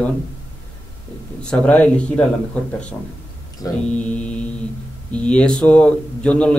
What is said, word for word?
sabrá elegir a la mejor persona. Claro. Y, y eso yo no lo